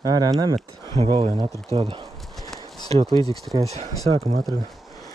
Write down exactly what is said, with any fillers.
ārā nemet. Un vēl vien atradu tādu, tas ļoti līdzīgs, tā kā es sākumā atradu